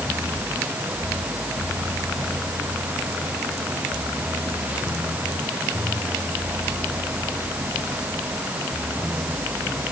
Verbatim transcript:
(no speech)